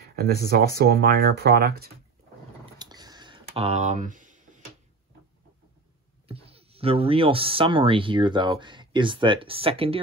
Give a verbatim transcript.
And this is also a minor product. Um, the real summary here, though, is that secondary